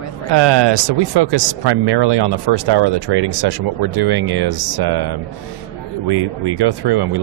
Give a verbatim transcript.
Uh, so we focus primarily on the first hour of the trading session. What we're doing is um, we we go through and we